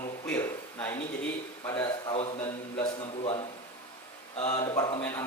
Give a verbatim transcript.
nuklir. Nah ini jadi pada tahun seribu sembilan ratus enam puluhan uh, Departemen